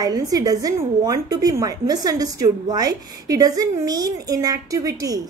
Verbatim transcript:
Silence, he doesn't want to be misunderstood. Why? He doesn't mean inactivity.